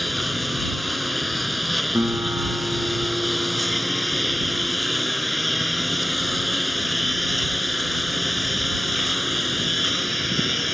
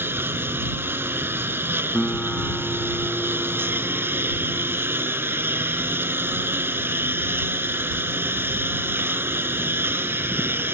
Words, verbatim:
(no speech)